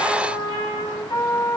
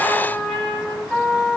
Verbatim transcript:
(no speech)